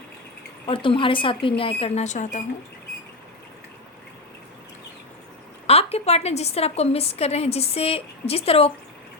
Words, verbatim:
और तुम्हारे साथ भी न्याय करना चाहता हूँ। आपके पार्टनर जिस तरह आपको मिस कर रहे हैं, जिससे जिस तरह वो